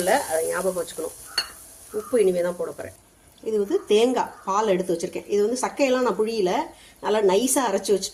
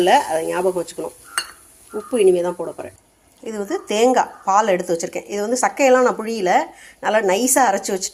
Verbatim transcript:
இல்லை, அதை ஞாபகம் வச்சுக்கணும். உப்பு இனிமேல் தான் போட போகிறேன். இது வந்து தேங்காய் பால் எடுத்து வச்சுருக்கேன். இது வந்து சக்கையெல்லாம் நான் புழியில் நல்லா நைஸாக அரைச்சி வச்சு